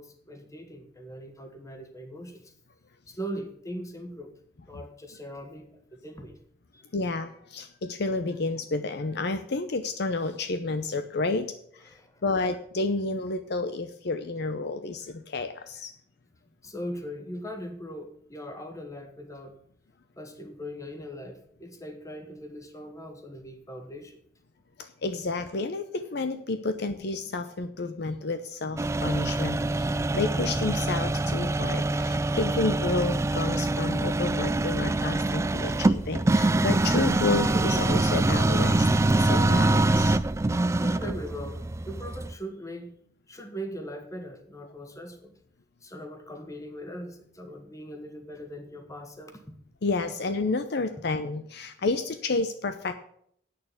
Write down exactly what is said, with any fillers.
meditating and learning how to manage my emotions. Slowly, things improved, not just around me, but within me. Yeah, it really begins within. I think external achievements are great, but they mean little if your inner world is in chaos. So true. You can't improve your outer life without first improving your inner life. It's like trying to build a strong house on a weak foundation. Exactly, and I think many people confuse self improvement with self punishment. They push themselves too hard, thinking growth comes from overworking or constantly achieving. But true growth is also about resting sometimes. Couldn't agree more. Improvement should make should make your life better, not more stressful. It's not about competing with others. It's about being a little better than your past self. Yes, and another thing, I used to chase perfect